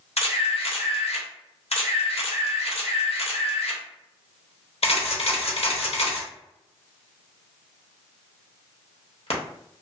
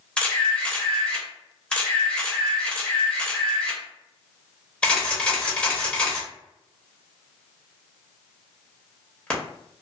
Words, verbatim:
(no speech)